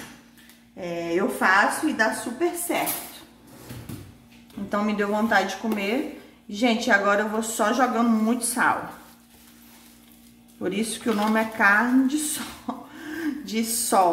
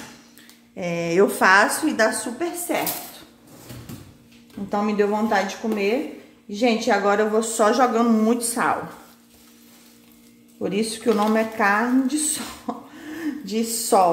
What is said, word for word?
É, eu faço e dá super certo. Então, me deu vontade de comer. Gente, agora eu vou só jogando muito sal. Por isso que o nome é carne de sol. De sol.